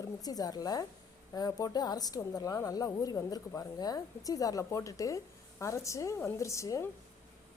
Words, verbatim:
ஒரு மிக்சி ஜாரில் போட்டு அரைச்சிட்டு வந்துடலாம். நல்லா ஊறி வந்திருக்கு பாருங்கள். மிக்சி ஜாரில் போட்டுட்டு அரைச்சி வந்துருச்சு.